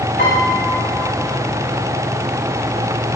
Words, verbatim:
(no speech)